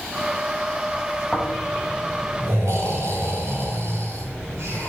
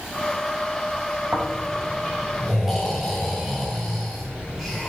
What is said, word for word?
(no speech)